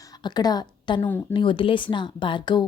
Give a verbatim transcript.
అక్కడ తను నీ వదిలేసిన భార్గవ్